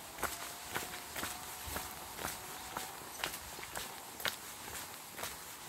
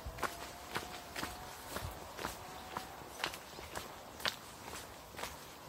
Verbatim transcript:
(no speech)